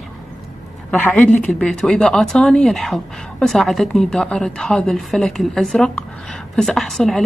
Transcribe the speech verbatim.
راح أعيد لك البيت. وإذا آتاني الحظ وساعدتني دائرة هذا الفلك الأزرق فسأحصل على